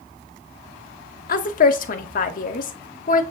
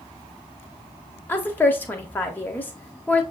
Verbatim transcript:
As the first twenty-five years, worth